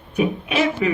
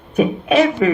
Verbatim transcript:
to every